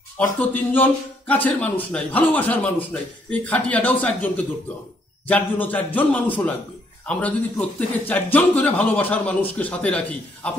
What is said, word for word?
অর্থ তিনজন, কাছের মানুষ নাই, ভালোবাসার মানুষ নাই, এই খাটিয়াটাও চারজনকে ধরতে হবে, যার জন্য চারজন মানুষও লাগবে। আমরা যদি প্রত্যেকে চারজন করে ভালোবাসার মানুষকে সাথে রাখি,